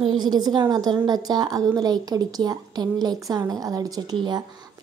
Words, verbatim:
Reel series കാണാത്തവരുണ്ടെന്ന് വെച്ചാൽ അതൊന്ന് like അടിക്കുക. ടെൻ ലൈക്സ് ആണ്, അത് അടിച്ചിട്ടില്ല.